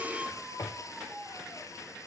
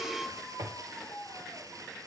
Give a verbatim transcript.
(no speech)